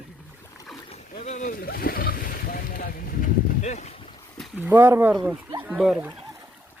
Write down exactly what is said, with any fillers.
बर बर बर बर बर